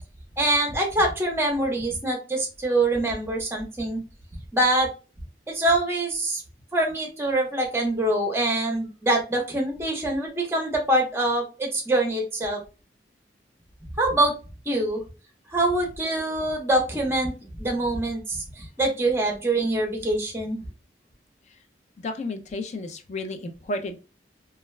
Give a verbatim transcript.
And I capture memories not just to remember something, but it's always for me to reflect and grow, and that documentation would become the part of its journey itself. How about you? How would you document the moments that you have during your vacation? Documentation is really important